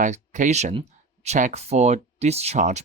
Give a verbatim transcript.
application, check for discharge